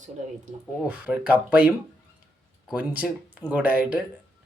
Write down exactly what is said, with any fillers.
ചൂട വീത്തണം. ഓ കപ്പയും കൊഞ്ചും കൂടെ ആയിട്ട്